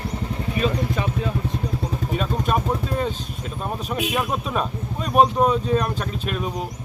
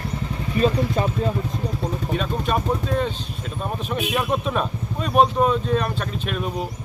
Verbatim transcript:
কীরকম চাপ দেওয়া হচ্ছিল? কোনো কীরকম চাপ বলতে সেটা তো আমাদের সঙ্গে শেয়ার করতো না, ওই বলতো যে আমি চাকরি ছেড়ে দেবো,